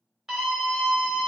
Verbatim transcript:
(no speech)